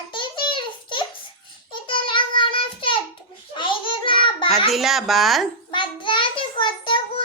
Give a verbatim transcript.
Adilabad,